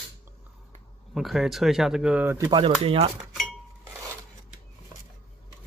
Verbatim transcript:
我们可以测一下这个第八角的电压。